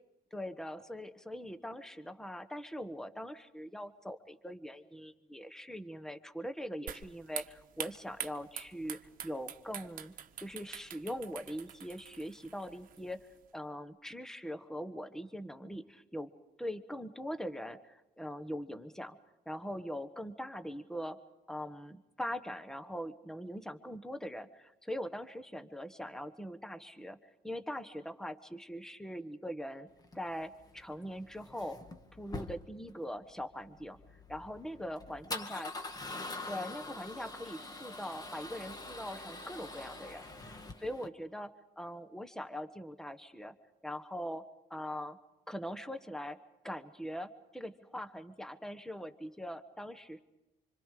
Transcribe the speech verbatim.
对的，所以所以当时的话但是我当时要走的一个原因，也是因为除了这个也是因为我想要去有更就是使用我的一些学习到的一些，呃，知识和我的一些能力，有对更多的人，呃，有影响，然后有更大的一个，嗯，发展，然后能影响更多的人。所以我当时选择想要进入大学，因为大学的话其实是一个人在成年之后步入的第一个小环境，然后那个环境下对，那个环境下可以塑造把一个人塑造成各种各样的人。所以我觉得，嗯，我想要进入大学，然后，呃，可能说起来感觉这个话很假，但是我的确当时